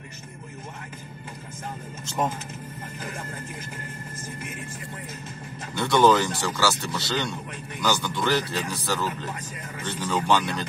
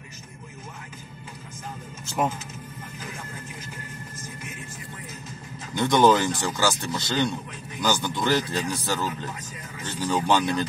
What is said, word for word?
Пришли воевать, показали вам. Откуда, братишки, в Сибири все мы. Не вдалося їм вкрасти машину, нас надурити, як не це роблять, різними обманними